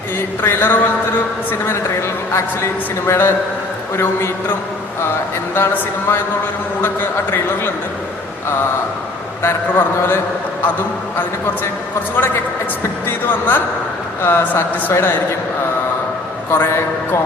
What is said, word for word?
ഈ ട്രെയിലർ പോലത്തെ ഒരു സിനിമയാണ്. ട്രെയിലർ ആക്ച്വലി സിനിമയുടെ ഒരു മീറ്ററും എന്താണ് സിനിമ എന്നുള്ളൊരു മൂഡൊക്കെ ആ ട്രെയിലറിലുണ്ട്. ഡയറക്ടർ പറഞ്ഞ പോലെ അതും അതിന് കുറച്ച് കുറച്ചും കൂടെ എക്സ്പെക്ട് ചെയ്ത് വന്നാൽ സാറ്റിസ്ഫൈഡ് ആയിരിക്കും. കുറേ